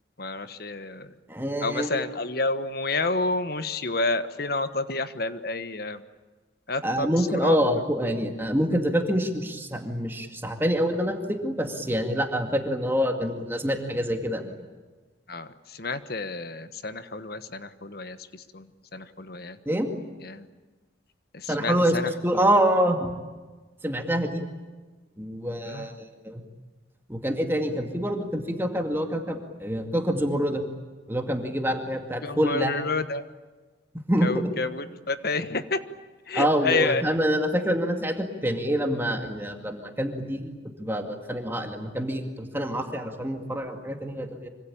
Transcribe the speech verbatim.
ما اعرفش. او مثلا اليوم يوم الشواء في نقطة احلى الايام. آه ممكن اه يعني آه ممكن ذاكرتي مش مش مش سعباني قوي ان انا افتكره، بس يعني لا فاكر ان هو كان لازمات حاجه زي كده. اه سمعت سنة حلوة سنة حلوة يا سبيستون، سنة حلوة يا ايه؟ يا سنة حلوة يا سبيستون. اه سمعتها دي. و وكان ايه تاني؟ كان في برضه كان في كوكب اللي هو كوكب كوكب زمردة، اللي هو كان بيجي بقى الحاجات بتاعت فله كوكب الفتى. اه ايوه فاهم. انا فاكر ان انا ساعتها كنت يعني ايه لما لما كانت بتيجي كنت بتخانق معاها، لما كان بيجي كنت بتخانق مع اختي علشان نتفرج على حاجه تانيه.